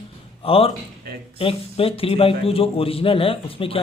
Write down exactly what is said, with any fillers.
और एक्स पे three by two जो ओरिजिनल है उसमें क्या